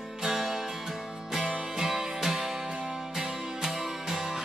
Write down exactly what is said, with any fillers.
(no speech)